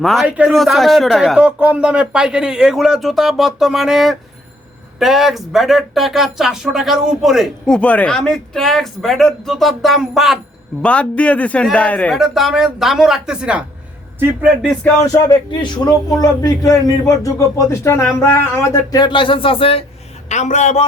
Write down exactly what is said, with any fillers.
পাইকারি দামের চাইতে কম দামে পাইকারি এগুলা জুতা বর্তমানে ট্যাক্স ব্যাডের টাকা চারশো টাকার উপরে উপরে আমি ট্যাক্স ব্যাডের জুতার দাম বাদ বাদ দিয়ে দিবেন ডাইরেক্ট ব্যাডের দামে দামও রাখতেছি না চিপ রেট ডিসকাউন্ট সব একটি সুলভ মূল্য বিক্রয়ের নির্ভরযোগ্য প্রতিষ্ঠান আমরা আমাদের ট্রেড লাইসেন্স আছে আমরা